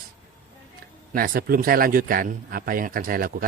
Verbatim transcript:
Nah, sebelum saya lanjutkan apa yang akan saya lakukan,